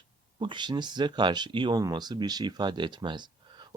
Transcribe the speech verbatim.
Bu kişinin size karşı iyi olması bir şey ifade etmez.